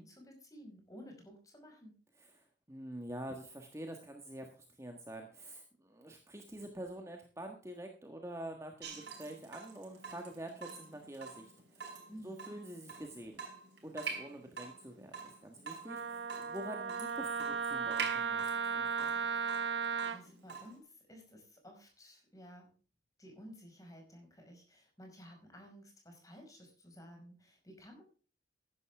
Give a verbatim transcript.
zu beziehen, ohne Druck zu machen. Hm, ja, also ich verstehe, das kann sehr frustrierend sein. Spricht diese Person entspannt direkt oder nach dem Gespräch an und frage wertschätzend nach ihrer Sicht. So fühlen sie sich gesehen. Und das ohne bedrängt zu werden, ist ganz wichtig. Woran liegt das Zurückziehen bei euch? Also bei uns ist es oft, ja, die Unsicherheit, denke ich. Manche haben Angst, was Falsches zu sagen. Wie kann